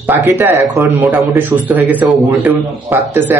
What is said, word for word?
পাখিটা এখন মোটামুটি সুস্থ হয়ে গেছে, ও উল্টে পারতেছে।